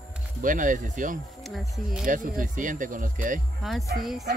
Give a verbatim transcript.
Buena decisión. Así es. Ya es suficiente con los que hay. Ah, sí, sí.